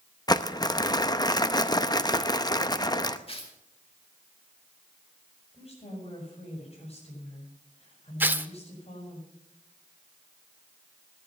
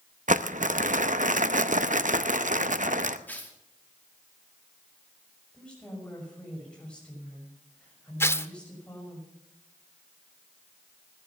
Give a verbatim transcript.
First I were afraid of trusting her, and I used to follow